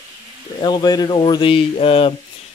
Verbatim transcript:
elevated or the uh,